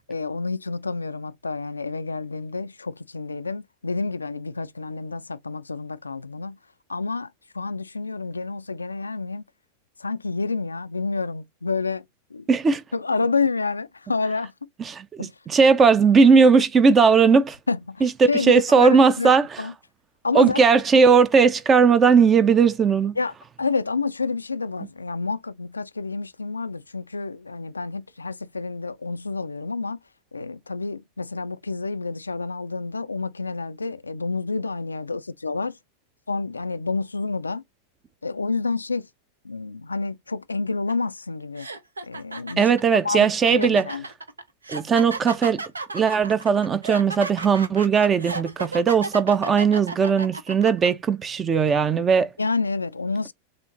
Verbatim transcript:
E, onu hiç unutamıyorum, hatta yani eve geldiğimde şok içindeydim. Dediğim gibi hani birkaç gün annemden saklamak zorunda kaldım onu. Ama şu an düşünüyorum, gene olsa gene yer miyim? Sanki yerim ya, bilmiyorum. Böyle çok aradayım yani hala. Şey yaparsın, bilmiyormuş gibi davranıp hiç de bir Şey şey sormazsan ama o sen gerçeği ortaya çıkarmadan yiyebilirsin onu. Ya evet, ama şöyle bir şey de var. Yani muhakkak birkaç kere yemişliğim vardır. Çünkü hani ben hep her seferinde onsuz alıyorum ama e, tabii mesela bu pizzayı bile dışarıdan aldığında o makinelerde e, domuzluyu da aynı yerde ısıtıyorlar. Son yani domuzsuzunu da. E, o yüzden şey, m, hani çok engel olamazsın gibi. E, Evet, evet, ya Maalesef şey bile, olamıyorum. sen o kafelerde falan, atıyorum mesela bir hamburger yedim bir kafede, o sabah aynı ızgaranın üstünde bacon pişiriyor yani ve Yani evet, onu nasıl?